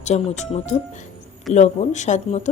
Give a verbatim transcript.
চামচ মতো লবণ, স্বাদ মতো